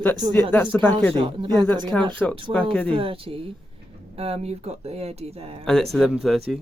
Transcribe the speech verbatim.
That's yeah, that's the back eddy. The yeah, back that's cow shot back eddy. twelve thirty, um, you've got the eddy there. And it's eleven thirty.